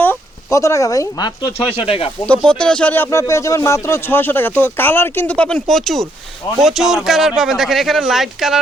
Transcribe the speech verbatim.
কত টাকা ভাই? মাত্র ছয়শো টাকা। তো প্রত্যেকটা শাড়ি আপনারা পেয়ে যাবেন মাত্র ছয়শো টাকা। তো কালার কিন্তু পাবেন প্রচুর প্রচুর কালার পাবেন। দেখেন এখানে লাইট কালার